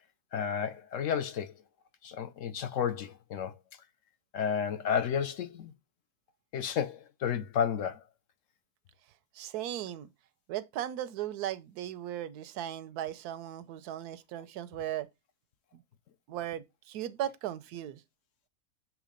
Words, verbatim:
Uh, real estate, so it's a corgi, you know, and unrealistic is to read panda. Same. Red pandas look like they were designed by someone whose only instructions were were cute but confused.